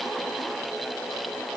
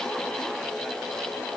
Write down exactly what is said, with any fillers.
(no speech)